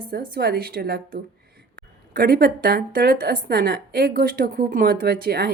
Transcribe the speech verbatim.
स्वादिष्ट लागतो। कढीपत्ता तळत असताना एक गोष्ट खूप महत्त्वाची आहे,